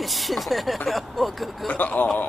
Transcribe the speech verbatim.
是我哥哥。哦。